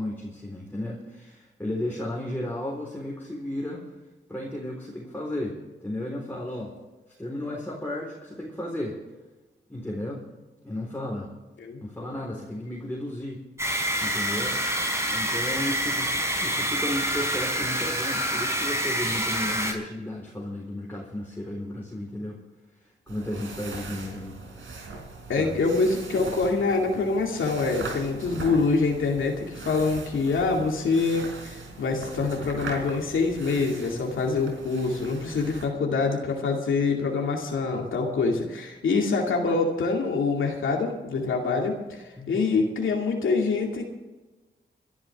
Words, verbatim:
te ensina, entendeu? Ele deixa lá em geral, você meio que se vira para entender o que você tem que fazer, entendeu? Ele não fala, ó, você terminou essa parte, o que você tem que fazer, entendeu? Ele não fala, não fala nada, você tem que meio que deduzir, entendeu? Então isso, isso fica um processo muito grande, por isso que você vê muita negatividade falando aí do mercado financeiro aí no Brasil, entendeu? Como muita gente perde dinheiro. É o mesmo que ocorre na, na programação, é. Tem muitos gurus na internet que falam que ah, você vai se tornar programador em seis meses, é só fazer um curso, não precisa de faculdade para fazer programação, tal coisa. E isso acaba lotando o mercado de trabalho e cria muita gente